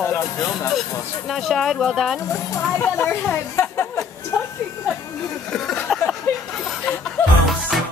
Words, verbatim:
on film, that was. Not shied, well done. We're flying on our heads.